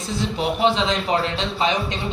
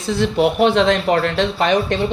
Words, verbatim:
This is बहुत ज़्यादा important है। पायोट टेबल